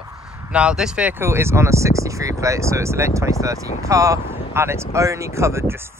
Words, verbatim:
Now this vehicle is on a sixty-three plate, so it's a late twenty thirteen car, and it's only covered just